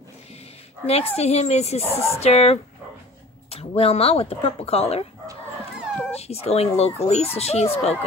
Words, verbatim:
Next to him is his sister, Wilma, with the purple collar. She's going locally, so she is spoken.